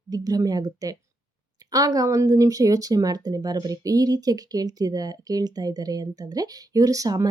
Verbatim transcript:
ದಿಗ್ಭ್ರಮೆ ಆಗುತ್ತೆ. ಆಗ ಒಂದು ನಿಮಿಷ ಯೋಚನೆ ಮಾಡ್ತಾನೆ ಬರೋಬ್ಬರಿ ಈ ರೀತಿಯಾಗಿ ಕೇಳ್ತಿದ ಕೇಳ್ತಾ ಇದ್ದಾರೆ ಅಂತಂದರೆ ಇವರು ಸಾಮಾನ್ಯ